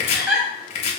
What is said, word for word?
(no speech)